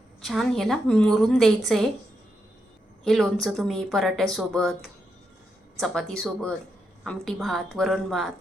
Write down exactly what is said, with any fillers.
छान हे ना मुरून द्यायचं आहे. हे लोणचं तुम्ही पराठ्यासोबत, चपातीसोबत, आमटी भात, वरण भात